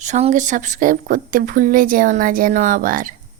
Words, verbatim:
সঙ্গে সাবস্ক্রাইব করতে ভুলে যেও না যেন আবার।